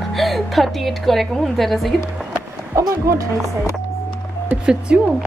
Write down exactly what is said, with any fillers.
thirty-eight correct. Oh my god. It fits you.